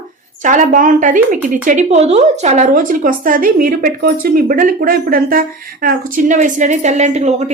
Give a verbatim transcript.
చాలా బాగుంటుంది, మీకు ఇది చెడిపోదు, చాలా రోజులకి వస్తుంది, మీరు పెట్టుకోవచ్చు. మీ బిడ్డలకి కూడా ఇప్పుడంతా చిన్న వయసులోనే తెల్ల వెంట్రుకలు ఒకటి